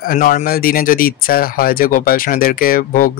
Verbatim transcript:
normal দিনে যদি ইচ্ছা হয় যে গোপাল সোনাদেরকে ভোগ